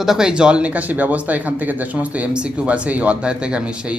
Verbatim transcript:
তো দেখো এই জল নিকাশি ব্যবস্থা এখান থেকে যে সমস্ত এমসিকিউ আছে এই অধ্যায় থেকে আমি সেই